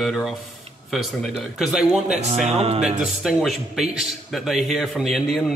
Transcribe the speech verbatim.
Murder off first thing they do. Because they want that sound, that distinguished beat that they hear from the Indian